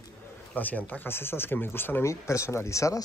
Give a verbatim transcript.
Las llantacas esas que me gustan a mí, personalizadas.